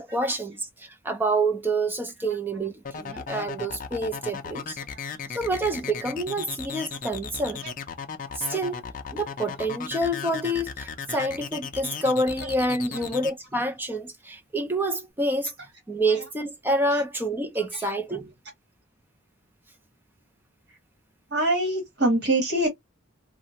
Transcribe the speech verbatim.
questions about the sustainability and the space debris. So, which is becoming a serious concern. Still, the potential for these scientific discovery and human expansions into a space makes this era truly exciting. I completely